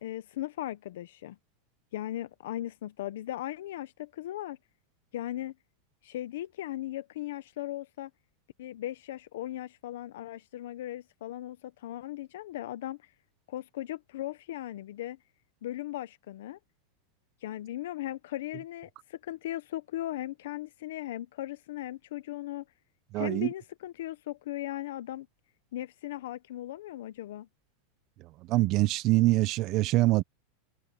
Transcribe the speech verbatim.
e, sınıf arkadaşı. Yani aynı sınıfta. Bizde aynı yaşta kızı var. Yani şey değil ki, hani yakın yaşlar olsa, bir beş yaş on yaş falan araştırma görevlisi falan olsa tamam diyeceğim de, adam koskoca prof yani, bir de bölüm başkanı. Yani bilmiyorum, hem kariyerini sıkıntıya sokuyor, hem kendisini, hem karısını, hem çocuğunu, Ya hem iyi beni sıkıntıya sokuyor. Yani adam nefsine hakim olamıyor mu acaba? ya adam gençliğini yaşa yaşayamadı.